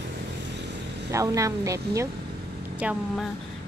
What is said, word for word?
lâu năm đẹp nhất trong